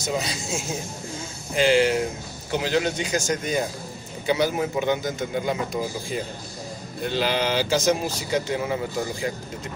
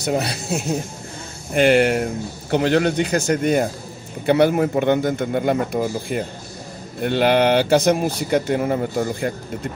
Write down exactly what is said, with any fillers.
Se va a ir. Eh, como yo les dije ese día, porque además es muy importante entender la metodología. La Casa de Música tiene una metodología de tipo